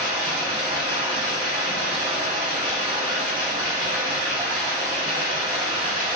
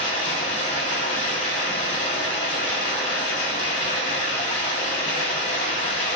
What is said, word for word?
(no speech)